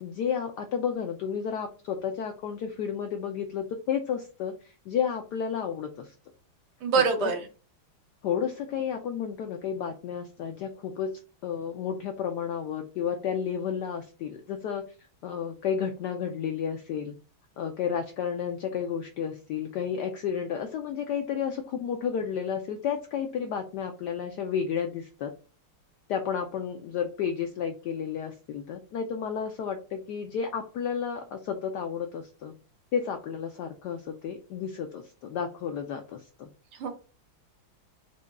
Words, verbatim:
जे आ आता बघा ना, तुम्ही जर आप स्वतःच्या अकाउंटच्या फीडमध्ये बघितलं, तर तेच असतं, जे आपल्याला आवडत असतं. फक्त बरोबर. थोडंसं काही आपण म्हणतो ना, काही बातम्या असतात, ज्या खूपच अ, मोठ्या प्रमाणावर किंवा त्या लेव्हलला असतील. जसं अ, काही घटना घडलेली असेल, अ, काही राजकारण्यांच्या काही गोष्टी असतील, काही ॲक्सिडेंट असं म्हणजे काहीतरी असं खूप मोठं घडलेलं असेल, त्याच काहीतरी बातम्या आपल्याला अशा वेगळ्या दिसतात. त्या पण आपण जर पेजेस लाइक केलेले असतील तर. नाहीतर मला असं वाटतं, की जे आपल्याला सतत आवडत असतं, तेच आपल्याला सारखं असं ते दिसत असतं, दाखवलं जात असतं. हो.